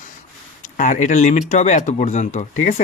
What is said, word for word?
আর এটা লিমিটটা হবে এত পর্যন্ত, ঠিক আছে।